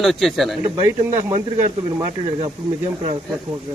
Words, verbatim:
వచ్చేసానండి. బయట మంత్రి గారితో మీరు మాట్లాడారు అప్పుడు మీకేం